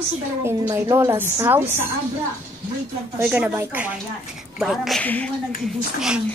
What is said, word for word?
in my lola's house. We're gonna bike. Bike.